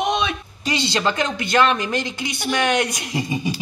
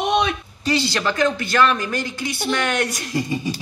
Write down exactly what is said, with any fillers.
Christmas, siya bakal o pijama. Merry Christmas.